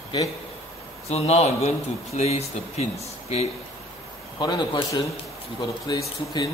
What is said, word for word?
Okay, so now I'm going to place the pins. Okay, according to the question, you got to place two pins.